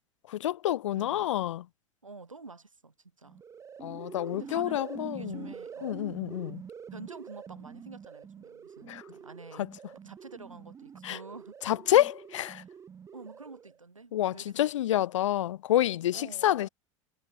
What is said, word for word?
그 정도구나. 어 너무 맛있어 진짜. 아 나 그 올겨울에 다른 한번 요즘에 어 음음음음. 변종 붕어빵 많이 생겼잖아요 요즘에. 무슨 안에 맞아. 막 잡채 들어간 것도 있고. 잡채? 어 뭐 그런 것도 있던데 와 그 진짜 신기하다. 거의 이제 어. 식사네.